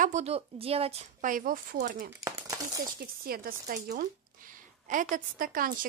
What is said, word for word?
Я буду делать по его форме. Кисточки все достаю. Этот стаканчик